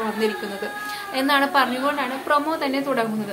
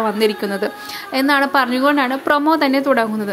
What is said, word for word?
വന്നിരിക്കുന്നത് എന്നാണ് പറഞ്ഞുകൊണ്ടാണ് പ്രൊമോ തന്നെ തുടങ്ങുന്നത്.